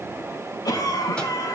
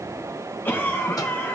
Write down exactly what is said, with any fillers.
(no speech)